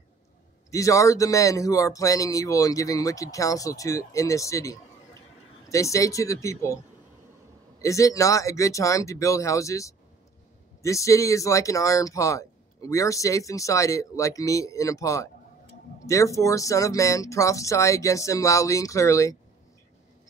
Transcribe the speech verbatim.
These are the men who are planning evil and giving wicked counsel to in this city. They say to the people, is it not a good time to build houses? This city is like an iron pot. We are safe inside it like meat in a pot. Therefore, Son of Man, prophesy against them loudly and clearly.